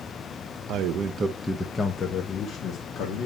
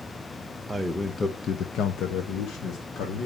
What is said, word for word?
I went up to the counter-revolutionist Carlin.